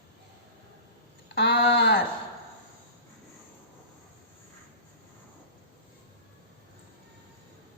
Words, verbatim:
R.